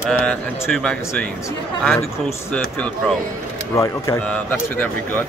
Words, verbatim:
uh, and two magazines, and of course the Philiprol. Right, okay. Uh, that's with every gun.